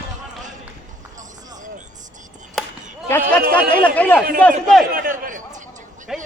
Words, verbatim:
Catch, catch, catch. Kaila, Kaila. Sida, Sida.